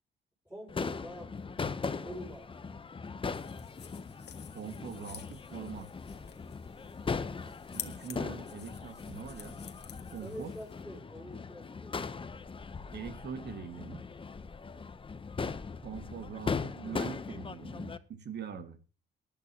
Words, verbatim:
Konfor rahatlık koruma. Konfor rahatlık koruma. Ne var ya? Konfor. Elektronik de değil. Konfor rahatlık. Üçü bir arada.